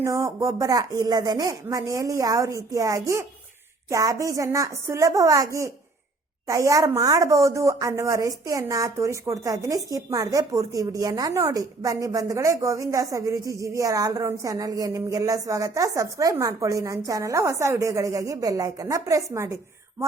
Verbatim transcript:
ಇನ್ನು ಗೊಬ್ಬರ ಇಲ್ಲದೇ ಮನೆಯಲ್ಲಿ ಯಾವ ರೀತಿಯಾಗಿ ಕ್ಯಾಬೇಜನ್ನು ಸುಲಭವಾಗಿ ತಯಾರು ಮಾಡಬಹುದು ಅನ್ನುವ ರೆಸಿಪಿಯನ್ನು ತೋರಿಸ್ಕೊಡ್ತಾ ಇದ್ದೀನಿ. ಸ್ಕಿಪ್ ಮಾಡದೆ ಪೂರ್ತಿ ವಿಡಿಯೋನ ನೋಡಿ. ಬನ್ನಿ ಬಂಧುಗಳೇ, ಗೋವಿಂದಾಸ್ ಅಭಿರುಚಿ ಜಿ ವಿ ಆರ್ ಆಲ್ರೌಂಡ್ ಚಾನಲ್ಗೆ ನಿಮಗೆಲ್ಲ ಸ್ವಾಗತ. ಸಬ್ಸ್ಕ್ರೈಬ್ ಮಾಡ್ಕೊಳ್ಳಿ ನನ್ನ ಚಾನಲ್. ಹೊಸ ವಿಡಿಯೋಗಳಿಗಾಗಿ ಬೆಲ್ ಐಕನ್ನ ಪ್ರೆಸ್ ಮಾಡಿ.